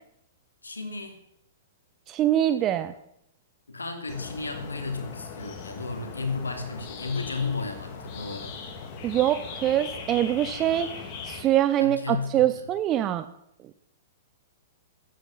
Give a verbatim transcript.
Çin'i. Çin'i de. Kanka Çin'i yapmayı da çok istiyorum ya. Doğru. Ebru başmış. Ebru canım bayağı artık. Doğru. Yok kız. Ebru şey suya hani Hangisi? atıyorsun ya.